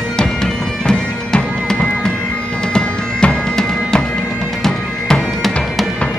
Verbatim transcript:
(no speech)